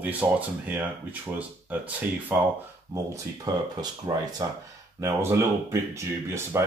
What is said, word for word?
this item here, which was a Tefal multi-purpose grater. Now I was a little bit dubious about